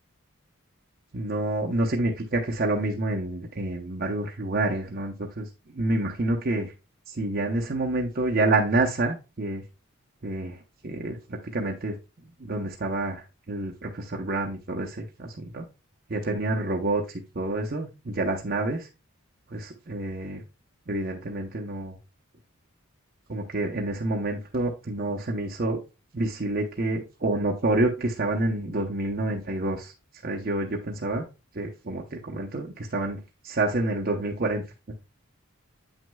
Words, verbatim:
no, no significa que sea lo mismo en, en varios lugares, ¿no? Entonces, me imagino que si ya en ese momento ya la NASA, que, que- que es prácticamente donde estaba el profesor Brown y todo ese asunto, ya tenían robots y todo eso, ya las naves, pues eh, evidentemente no, como que en ese momento no se me hizo visible que, o notorio que estaban en dos mil noventa y dos, ¿sabes? Yo, yo pensaba, que, como te comento, que estaban quizás en el dos mil cuarenta.